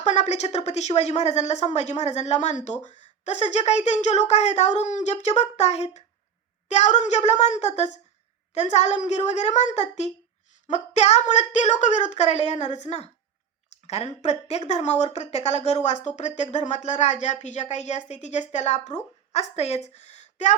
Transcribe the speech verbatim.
आपण आपल्या छत्रपती शिवाजी महाराजांना, संभाजी महाराजांना मानतो, तसं जे काही त्यांचे लोक आहेत, औरंगजेबचे भक्त आहेत, ते औरंगजेबला मानतातच, त्यांचा आलमगीर वगैरे मानतात ती. मग त्यामुळे ते लोक विरोध करायला येणारच ना. कारण प्रत्येक धर्मावर प्रत्येकाला गर्व असतो, प्रत्येक धर्मातला राजा फिजा काही जे असते ती जास्त त्याला अप्रूव असतंयच. त्या